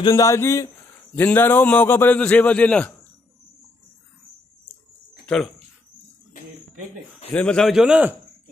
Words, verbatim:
जिंदाल जी जिंदा रहो, मौका पड़े तो सेवा देना। चलो ठीक नहीं मथा बचो ना।